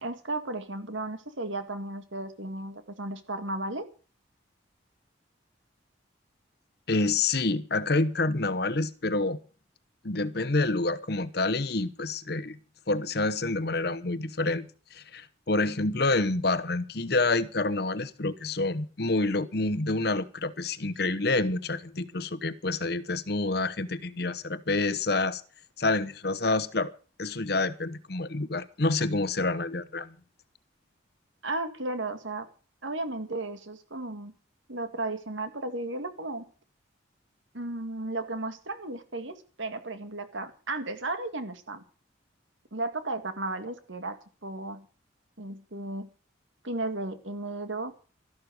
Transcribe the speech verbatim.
Es que, por ejemplo, no sé si allá también ustedes tienen lo que son los carnavales. Eh, sí, acá hay carnavales, pero depende del lugar como tal y pues eh, for- se hacen de manera muy diferente. Por ejemplo, en Barranquilla hay carnavales, pero que son muy, lo- muy- de una locura pues increíble. Hay mucha gente incluso que puede salir desnuda, gente que quiere hacer pesas, salen disfrazados. Claro, eso ya depende como del lugar. No sé cómo serán allá realmente. Ah, claro, o sea, obviamente eso es como lo tradicional, por así decirlo, como mm, lo que muestran en las calles, pero por ejemplo acá, antes, ahora ya no están. La época de carnavales, que era tipo este, fines de enero